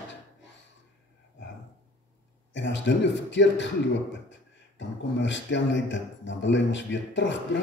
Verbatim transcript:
Uh, en as dinge verkeerd geloop het, dan kom herstel hy dit, dan wil hy ons weer terugbring